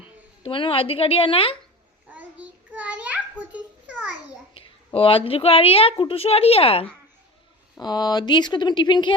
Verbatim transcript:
তোমার নাম আদ্রিকা আরিয়া না? ও আদ্রিকা আরিয়া কুটুসো আরিয়া। ও দিয়ে স্কুলে তুমি টিফিন খেয়ে